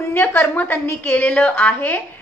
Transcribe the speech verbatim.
पुण्यकर्म त्यांनी केलेलं आहे